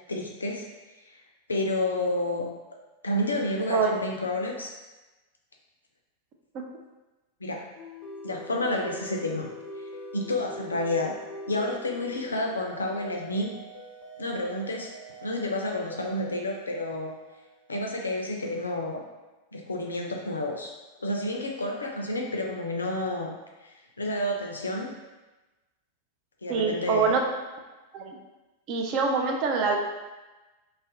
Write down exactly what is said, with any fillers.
tristes, pero también tuve mi época de Ay, champagne problems. Mira, la forma en la que empecé ese tema, y todas en realidad. Y ahora estoy muy fijada con How I Met Me. No me preguntes, no sé si te pasa con los álbumes de Taylor, pero me pasa que hay veces que tengo descubrimientos nuevos. O sea, si bien que conozco las canciones, pero como que no, no les había dado atención y de sí, o repente, no. Y llega un momento en la